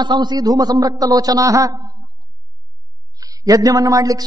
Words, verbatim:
ಸಂಸಿ ಧೂಮ ಸಂರಕ್ತ ಲೋಚನಾಹ. ಯಜ್ಞವನ್ನು ಮಾಡ್ಲಿಕ್ಕೆ